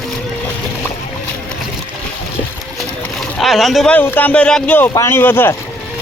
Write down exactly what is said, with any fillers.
આ સંધુભાઈ ઉતાંબે રાખજો, પાણી વધે.